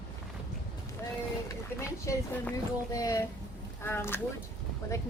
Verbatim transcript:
So the Manchesters going to move all their um, wood, or they can